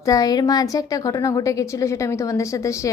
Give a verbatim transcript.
তা এর মাঝে একটা ঘটনা ঘটে গেছিলো, সেটা আমি তোমাদের সাথে শেয়ার